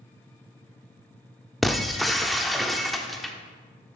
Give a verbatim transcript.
(no speech)